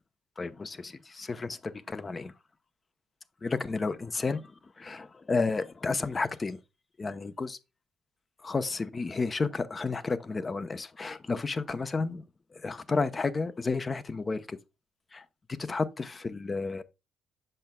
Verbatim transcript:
طيب بص يا سيدي، السيفرنس ده بيتكلم عن ايه؟ بيقول لك ان لو الانسان آه، اتقسم لحاجتين، يعني جزء خاص بيه، هي شركه، خليني احكي لك من الاول، انا اسف. لو في شركه مثلا اخترعت حاجه زي شريحه الموبايل كده، دي بتتحط في ال